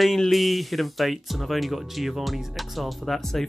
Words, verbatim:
mainly Hidden Fates, and I've only got Giovanni's Exile for that so